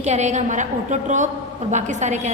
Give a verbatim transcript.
क्या रहेगा हमारा ऑटोट्रॉप और बाकी सारे क्या